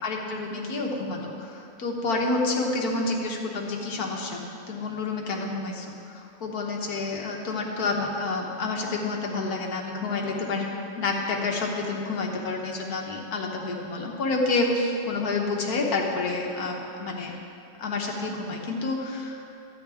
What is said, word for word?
আরেকটা রুমে গিয়ে ও ঘুমালো। তো পরে হচ্ছে ওকে যখন জিজ্ঞেস করলাম যে, "কি সমস্যা? তুমি অন্য রুমে কেন ঘুমাইছো?" ও বলে যে, আ "তোমার তো আমা আ আমার সাথে ঘুমাতে ভাল লাগে না। আমি ঘুমাইলে তোমার নাক ডাকার শব্দে তুমি ঘুমাইতে পারো না। এজন্য আমি আলাদা হয়ে ঘুমালাম।" পরে ওকে কোনভাবে বুঝায়ে তারপরে আ মানে আমার সাথেই ঘুমায়। কিন্তু